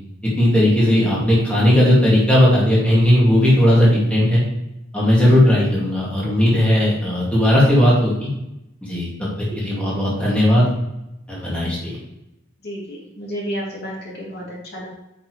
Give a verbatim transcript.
जितनी तरीके से आपने खाने का जो तरीका बता दिया कहीं न कहीं वो भी थोड़ा-सा डिफरेंट है और मैं ज़रूर ट्राई करूँगा और उम्मीद है अ, दोबारा से बात होगी। जी, तब तक के लिए बहुत-बहुत धन्यवाद। Have a nice day. जी, जी। मुझे भी आपसे बात करके बहुत अच्छा लगा।